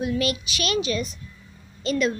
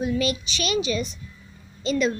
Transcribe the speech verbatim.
will make changes in the